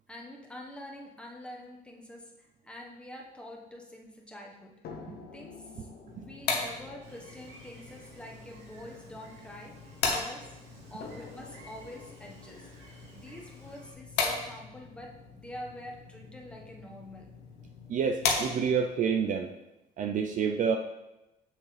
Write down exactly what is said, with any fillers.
And with unlearning, unlearning things is, and we are taught to since childhood. Things we never question things is like a boys don't cry, girls always, must always adjust. These words is so harmful, but they are were treated like a normal. Yes, we grew up hearing them, and they shaped up